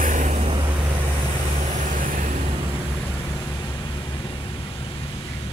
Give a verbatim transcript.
(no speech)